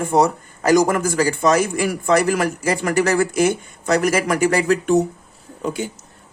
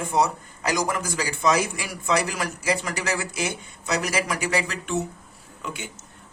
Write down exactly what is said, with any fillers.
Therefore, I'll open up this bracket. five in five will mul- gets multiplied with a. five will get multiplied with two. Okay.